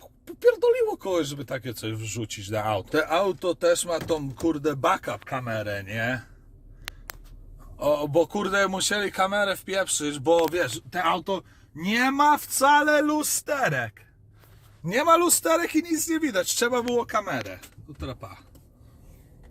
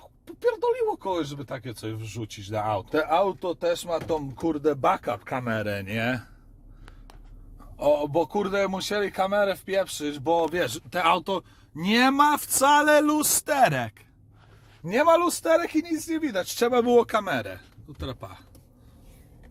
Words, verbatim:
popierdoliło kogoś, żeby takie coś wrzucić na auto. Te auto też ma tą, kurde, backup kamerę, nie? O, bo kurde musieli kamerę wpieprzyć, bo wiesz, te auto nie ma wcale lusterek. Nie ma lusterek i nic nie widać. Trzeba było kamerę. Tu trapa.